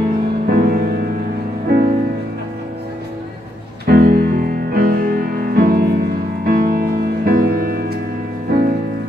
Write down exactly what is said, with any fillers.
(no speech)